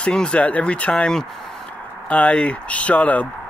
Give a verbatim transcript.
Seems that every time I shot a